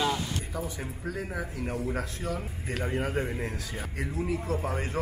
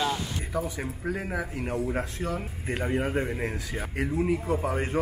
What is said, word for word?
Estamos en plena inauguración de la Bienal de Venecia, el único pabellón